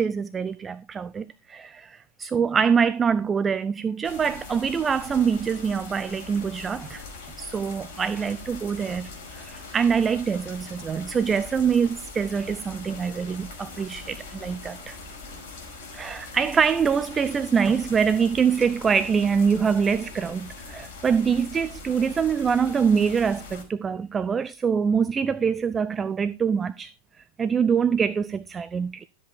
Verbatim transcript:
place is very cla- crowded. So I might not go there in future, but uh, we do have some beaches nearby, like in Gujarat. So I like to go there, and I like deserts as well. So Jaisalmer's desert is something I really appreciate. I like that. I find those places nice where we can sit quietly and you have less crowd. But these days, tourism is one of the major aspect to co- cover. So mostly the places are crowded too much that you don't get to sit silently.